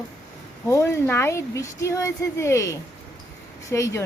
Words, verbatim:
Whole night বৃষ্টি হয়েছে যে, সেই জন্য।